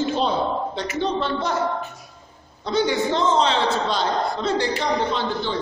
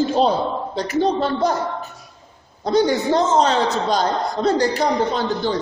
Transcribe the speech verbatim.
oil. They cannot run back. I mean, there's no oil to buy. I mean, they come, they find the door.